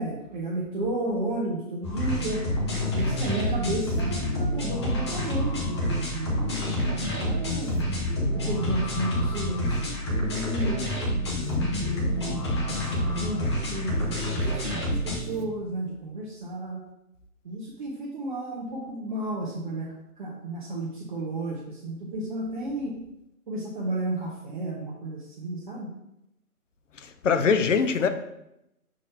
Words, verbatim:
Pegar metrô, ônibus, todo dia inteiro. Isso aí é a cabeça. Pessoas, né, de conversar. E isso tem feito mal, um pouco mal, assim, pra minha, minha saúde psicológica, assim. Tô pensando até em começar a trabalhar em um café, alguma coisa assim, sabe? Pra ver gente, né?